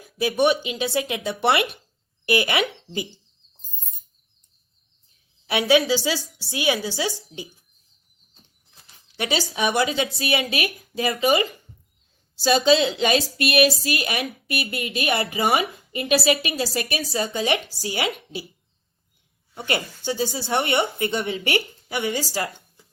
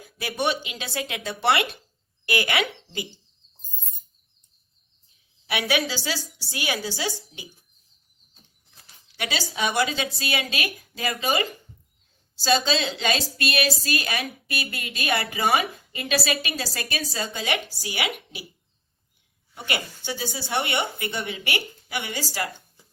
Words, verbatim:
They both intersect at the point A and B. And then this is C and this is D. That is, uh, what is that C and D? They have told circle lies P A C and P B D are drawn intersecting the second circle at C and D. Okay, so this is how your figure will be. Now we will start.